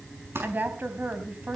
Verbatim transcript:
And after her, he first